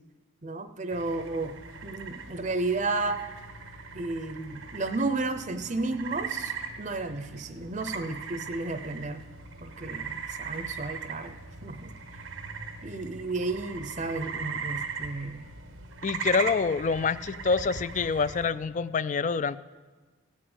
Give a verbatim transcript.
¿no? Pero mm, en realidad eh, los números en sí mismos no eran difíciles, no son difíciles de aprender, porque saben Schweikart, ¿no? y, y de ahí saben... Este, y que era lo, lo más chistoso, así que llegó a ser algún compañero durante